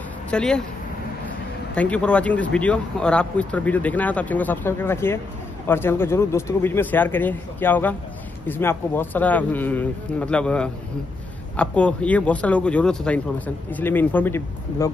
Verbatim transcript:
चलिए, thank you for watching this video. और आपको इस तरह वीडियो देखना है तो आप चैनल को सब्सक्राइब कर रखिए और चैनल को जरूर दोस्तों के बीच में शेयर करिए। क्या होगा इसमें आपको बहुत सारा मतलब आपको ये बहुत सारे लोगों को ज़रूरत होता है इन्फॉर्मेशन, इसलिए मैं इन्फॉर्मेटिव ब्लॉग